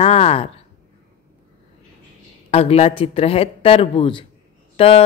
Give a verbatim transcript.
अनार। अगला चित्र है तरबूज। त